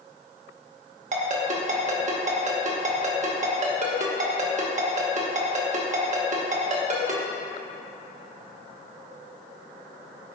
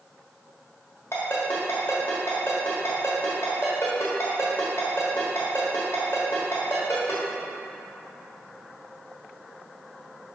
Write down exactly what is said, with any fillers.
(no speech)